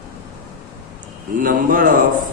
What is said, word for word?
number of